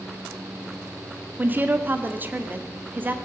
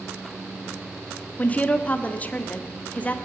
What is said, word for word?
When Fyodor Pavlovich heard of it, his